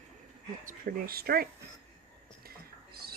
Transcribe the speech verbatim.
It's pretty straight.